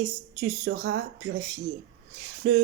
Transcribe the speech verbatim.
tu seras purifié. Le